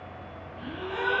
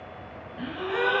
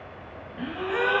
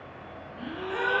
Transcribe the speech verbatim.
(no speech)